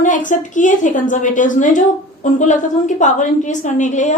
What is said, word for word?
उन्होंने एक्सेप्ट किए थे कंजर्वेटिव्स ने, जो उनको लगता था उनकी पावर इंक्रीज करने के लिए